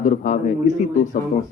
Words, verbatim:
दुर्भाव है इसी दो शब्दों से।